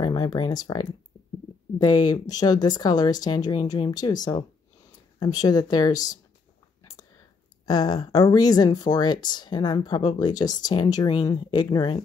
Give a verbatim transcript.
Sorry, my brain is fried. They showed this color as Tangerine Dream too, so I'm sure that there's uh, a reason for it, and I'm probably just tangerine ignorant.